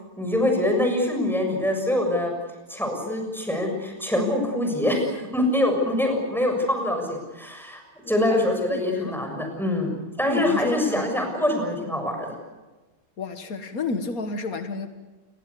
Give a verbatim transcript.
你就会觉得那一瞬间，你的所有的巧思全全部枯竭，没有没有没有创造性。就那个时候觉得也挺难的，嗯，但是还是想想过程是挺好玩的。哇，确实，那你们最后的话是完成一个